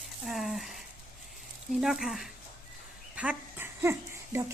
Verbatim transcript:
นี่เนาะค่ะพักดอก